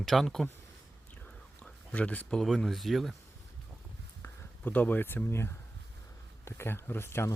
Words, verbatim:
Чанку. Вже десь половину з'їли. Подобається мені таке розтягнуте.